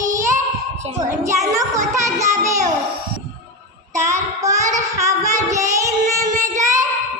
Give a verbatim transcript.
জানো কোথায় যাবে ও? তারপর হাওয়া যেই নেমে যায়